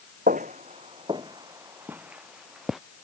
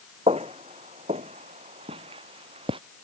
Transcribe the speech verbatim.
(no speech)